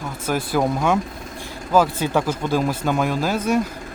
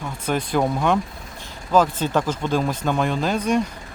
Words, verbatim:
Це сьомга. В акції також подивимось на майонези.